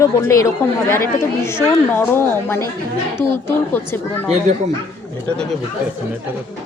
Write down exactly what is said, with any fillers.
বললে এরকম হবে, আর এটা তো ভীষণ নরম, মানে তুল তুল করছে পুরো নরম।